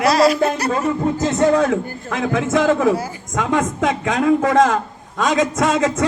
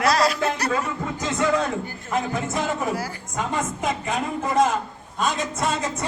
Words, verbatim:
పూజ చేసేవాళ్ళు ఆయన పరిచారకులు సమస్త గణం కూడా ఆగచ్చ ఆగచ్చ